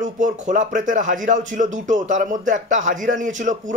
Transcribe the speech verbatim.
উপর খোলা প্রেতের হাজিরাও ছিল দুটো, তার মধ্যে একটা হাজিরা নিয়েছিল পুরো